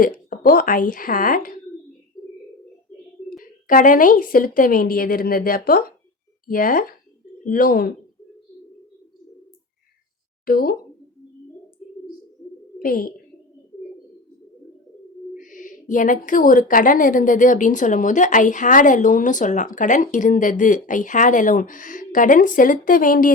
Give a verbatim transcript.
அப்போ ஐ ஹேட் கடனை செலுத்த வேண்டியது இருந்தது. அப்போ எ லோன் டு பே. எனக்கு ஒரு கடன் இருந்தது அப்படின்னு சொல்லும் போது ஐ ஹேட் அ லோன்னு சொல்லலாம். கடன் இருந்தது, ஐ ஹேட் அ லோன். கடன் செலுத்த வேண்டிய